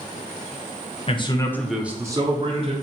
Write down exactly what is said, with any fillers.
And soon after this, the celebrated